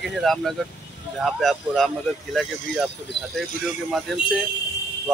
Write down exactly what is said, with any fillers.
रामनगर, जहाँ पे आपको रामनगर किला के भी आपको दिखाते हैं वीडियो के माध्यम से।